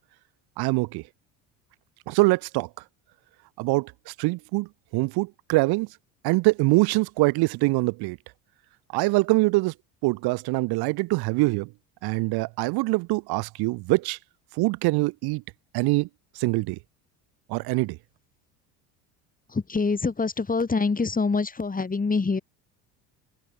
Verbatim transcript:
I am okay. So let's talk about street food, home food, cravings, and the emotions quietly sitting on the plate. I welcome you to this podcast and I'm delighted to have you here. And uh, I would love to ask you, which food can you eat any single day or any day? Okay, so first of all, thank you so much for having me here.